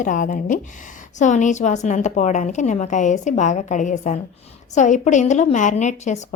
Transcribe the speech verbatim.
రాదండి. సో నీచు వాసన అంతా పోవడానికి నిమ్మకాయ వేసి బాగా కడిగేసాను. సో ఇప్పుడు ఇందులో మ్యారినేట్ చేసుకో